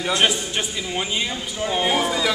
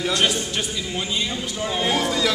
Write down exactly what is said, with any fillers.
Just, just in one year? Who's the youngest?